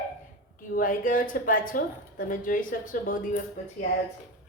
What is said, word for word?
ક્યુ આવી ગયો છે પાછો, તમે જોઈ શકશો બહુ દિવસ પછી આવ્યો છે.